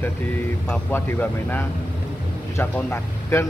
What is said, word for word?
di Papua, di Wamena bisa kontak. Dan